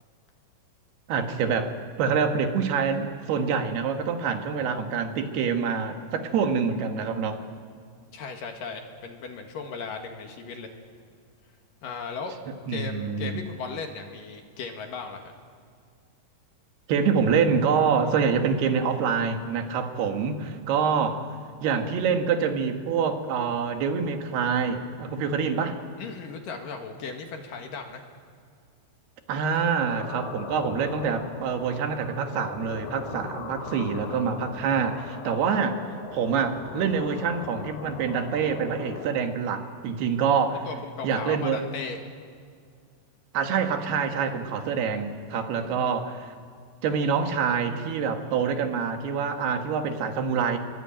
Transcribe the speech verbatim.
อาจจะแบบเปิดเขาเรียกว่าเด็กผู้ชายส่วนใหญ่นะครับก็ต้องผ่านช่วงเวลาของการติดเกมมาสักช่วงหนึ่งเหมือนกันนะครับเนาะใช่ใช่ใช่เป็นเป็นเหมือนช่วงเวลาหนึ่งในชีวิตเลยอ่าแล้วอืเกมเกมที่คุณบอลม เล่นเนี่ยมีเกมอะไรบ้างล่ะครับเกมที่ผมเล่นก็ส่วนใหญ่จะเป็นเกมในออฟไลน์นะครับผมก็อย่างที่เล่นก็จะมีพวกเอ่อ Devil May Cry อ่ะคุณฟิลเคยได้ยินปะอืมอืมรู้จักรู้จักโอ้เกมนี้แฟรนไชส์ดังนะอ่าครับผมก็ผมเล่นตั้งแต่เอ่อเวอร์ชันตั้งแต่เป็นภาคสามเลยภาคสามภาคสี่แล้วก็มาภาคห้าแต่ว่าผมอ่ะเล่นในเวอร์ชันของที่มันเป็นดันเต้เป็นพระเอกเสื้อแดงเป็นหลักจริงๆก็เพราะตัวผมอยากเก่าๆเล่นเวอร์ มาดันเต้อ่าใช่ครับใช่ใช่ผมขอเสื้อแดงครับแล้วก็จะมีน้องชายที่แบบโตด้วยกันมาที่ว่าอ่าที่ว่าเป็นสายซามูไร